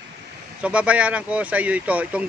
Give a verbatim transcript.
So babayaran ko sa iyo ito, itong